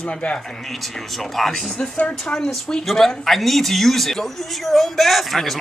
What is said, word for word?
My bathroom. I need to use your potty. This is the third time this week, no, man. But I need to use it. Go use your own bathroom.